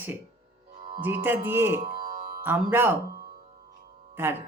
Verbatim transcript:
যেটা দিয়ে আমরাও তার